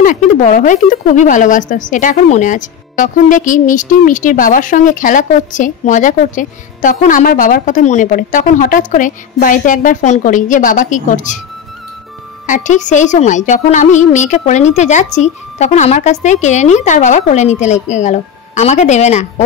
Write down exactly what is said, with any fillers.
না, কিন্তু বড় হয়ে কিন্তু খুবই ভালোবাসতো, সেটা এখন মনে আছে। তখন দেখি মিষ্টি মিষ্টির বাবার সঙ্গে খেলা করছে, মজা করছে, তখন আমার বাবার কথা মনে পড়ে। তখন হঠাৎ করে বাড়িতে একবার ফোন করি যে বাবা কি করছে। আর ঠিক সেই সময় যখন আমি মেয়েকে কোলে নিতে যাচ্ছি, তখন আমার কাছ থেকে কেড়ে নিয়ে তার বাবা কোলে নিতে লেগে গেল। আমাকে দেবে না।